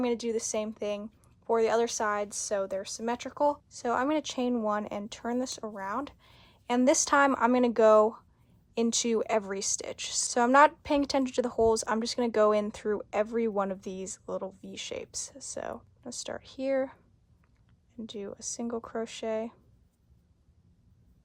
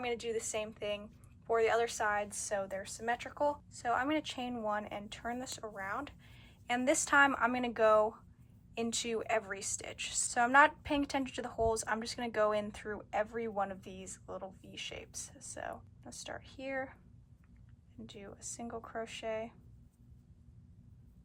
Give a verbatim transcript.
I'm going to do the same thing for the other sides so they're symmetrical. So I'm going to chain one and turn this around, and this time I'm going to go into every stitch. So I'm not paying attention to the holes, I'm just going to go in through every one of these little V shapes. So I'm going to start here and do a single crochet,